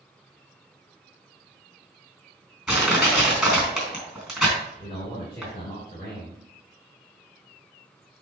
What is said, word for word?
We don't want to chase them off the range.